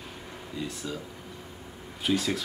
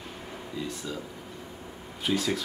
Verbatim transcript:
is uh, three six